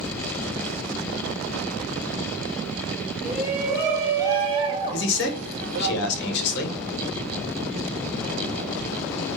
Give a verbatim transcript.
Is he sick? She asked anxiously.